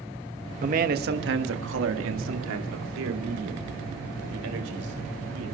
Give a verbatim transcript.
A man is sometimes a colored and sometimes a clear medium of the energies he